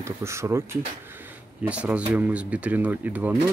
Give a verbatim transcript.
Такой широкий. Есть разъем ю эс би три ноль и два ноль.